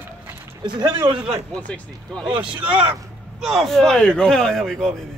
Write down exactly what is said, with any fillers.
Is it heavy or is it light? one sixty. Come on. Oh, shit. Ah. Oh, fuck. There you go. Hell, there we go, baby.